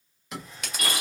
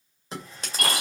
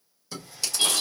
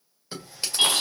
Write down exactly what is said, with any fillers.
(no speech)